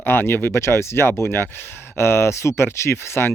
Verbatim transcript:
а, ні, вибачаюсь, яблуня Super Chief Sun